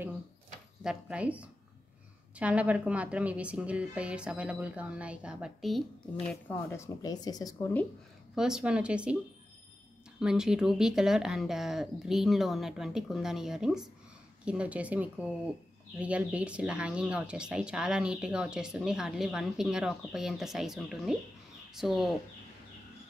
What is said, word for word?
That price. చాలా వరకు మాత్రం ఇవి సింగిల్ పెయిర్స్ అవైలబుల్గా ఉన్నాయి కాబట్టి ఇమీడియట్గా ఆర్డర్స్ని ప్లేస్ చేసేసుకోండి. ఫస్ట్ వన్ వచ్చేసి మంచి రూబీ కలర్ అండ్ గ్రీన్లో ఉన్నటువంటి కుందన్ ఇయర్ రింగ్స్. కింద వచ్చేసి మీకు రియల్ బీడ్స్ ఇలా హ్యాంగింగ్గా వచ్చేస్తాయి. చాలా నీట్గా వచ్చేస్తుంది. హార్డ్లీ వన్ ఫింగర్ ఆక్యుపై ఎంత సైజ్ ఉంటుంది. సో